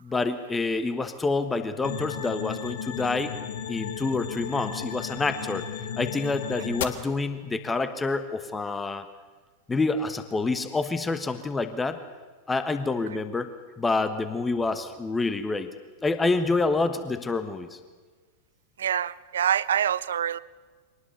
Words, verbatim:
but uh, it was told by the doctors that was going to die in two or three months. He was an actor. I think that, that he was doing the character of a, maybe as a police officer, something like that. I, I don't remember, but the movie was really great. I, I enjoy a lot the terror movies. Yeah, yeah, I, I also really.